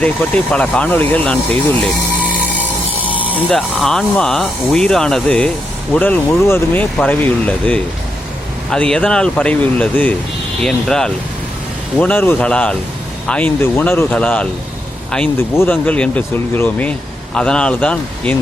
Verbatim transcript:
இதை பற்றி பல காணொளிகள் நான் செய்துள்ளேன். இந்த ஆன்மா உயிரானது உடல் முழுவதுமே பரவியுள்ளது. அது எதனால் பரவியுள்ளது என்றால் உணர்வுகளால், ஐந்து உணர்வுகளால், ஐந்து பூதங்கள் என்று சொல்கிறோமே, அதனால்தான் இந்த